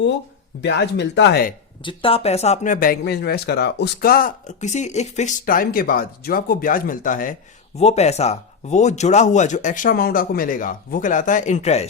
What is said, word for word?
को ब्याज मिलता है, जितना पैसा आपने बैंक में इन्वेस्ट करा उसका किसी एक फिक्स टाइम के बाद जो आपको ब्याज मिलता है, वो पैसा, वो जुड़ा हुआ जो एक्स्ट्रा अमाउंट आपको मिलेगा वो कहलाता है इंटरेस्ट।